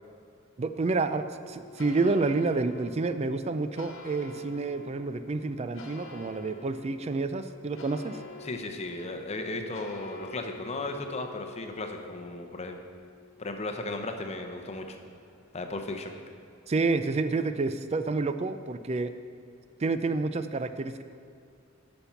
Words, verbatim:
Pues mira, siguiendo la línea del, del cine, me gusta mucho el cine, por ejemplo, de Quentin Tarantino, como la de Pulp Fiction y esas. ¿Sí lo conoces? Sí, sí, sí. He, he visto los clásicos. No he visto todas, pero sí los clásicos. Como por, ahí- por ejemplo, esa que nombraste me, me gustó mucho. La de Pulp Fiction. Sí, sí, sí, fíjate que está, está muy loco porque tiene, tiene muchas características